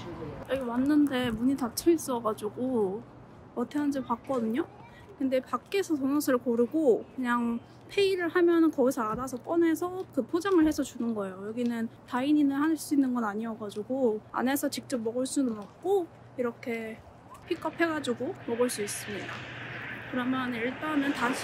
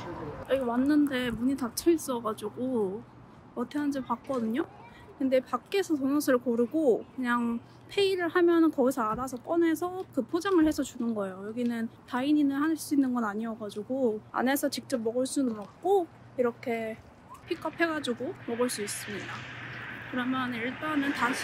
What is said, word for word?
여기 왔는데 문이 닫혀 있어가지고 어떻게 하는지 봤거든요? 근데 밖에서 도넛을 고르고 그냥 페이를 하면 거기서 알아서 꺼내서 그 포장을 해서 주는 거예요. 여기는 다인인을 할 수 있는 건 아니어가지고 안에서 직접 먹을 수는 없고 이렇게 픽업 해가지고 먹을 수 있습니다. 그러면 일단은 다시